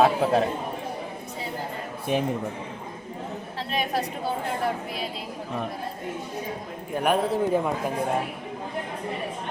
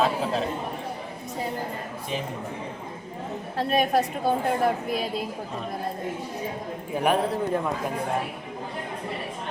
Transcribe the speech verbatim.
ಪ್ರಕಾರ same same ಇಲ್ಲ ಅಂದರೆ ಫಸ್ಟ್ ಕೌಂಟರ್ ಡಾಟ್ ವಿ ಅದೇನು ಕೊಟ್ಟಿರಲ್ಲ ಅದು ಎಲ್ಲಾದ್ರದ್ದು ವೀಡಿಯೋ ಮಾಡ್ಕೊಂಡಿರಾ